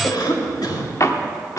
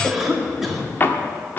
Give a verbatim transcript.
(no speech)